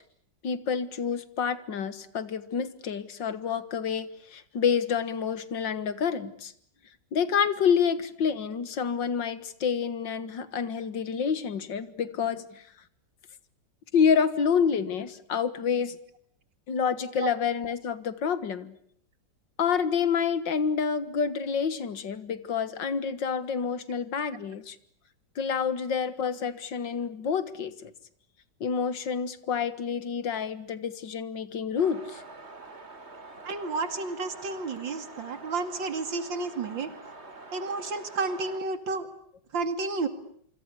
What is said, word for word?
People choose partners, forgive mistakes, or walk away based on emotional undercurrents. They can't fully explain. Someone might stay in an unhealthy relationship because fear of loneliness outweighs logical awareness of the problem. Or they might end a good relationship because unresolved emotional baggage clouds their perception in both cases. Emotions quietly rewrite the decision making rules. And what's interesting is that once a decision is made, emotions continue to continue.